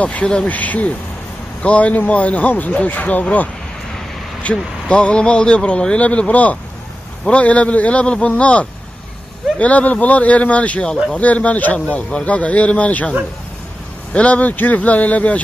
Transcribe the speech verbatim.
Fikirləmiş ki, qayını mayını hamısını töküblər bura. Kim dağılmalı deyə buralar. Elə bil bura. Bura elə bil, elə bil bunlar. Elə bil bunlar erməni şey alıblar. Erməni kəndi alıblar. Qaqa, erməni kəndi. Elə bil giriblər, elə bil